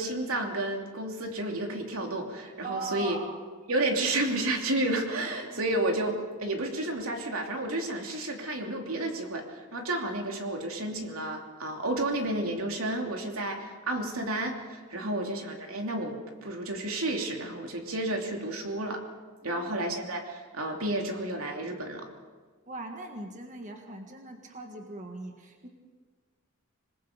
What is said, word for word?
心脏跟公司只有一个可以跳动，然后所以有点支撑不下去了，所以我就也不是支撑不下去吧，反正我就想试试看有没有别的机会。然后正好那个时候我就申请了啊、呃、欧洲那边的研究生，我是在阿姆斯特丹，然后我就想着，哎，那我不如就去试一试，然后我就接着去读书了。然后后来现在呃毕业之后又来日本了。哇，那你真的也很，真的超级不容易。